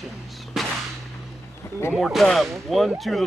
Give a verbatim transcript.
One more time. One, two,